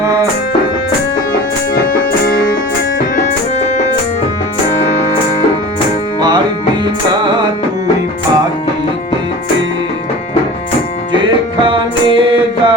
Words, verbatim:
পারবি না তুই ফাঁকি দিতে যেখানে